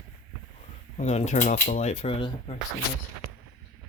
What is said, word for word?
I'll go and turn off the light for, for some of this.